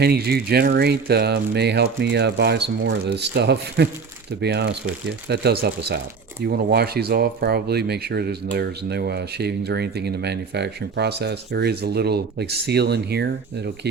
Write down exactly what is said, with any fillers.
pennies you generate uh, may help me uh, buy some more of this stuff, to be honest with you. That does help us out. You want to wash these off, probably make sure there's, there's no uh, shavings or anything in the manufacturing process. There is a little like seal in here that'll keep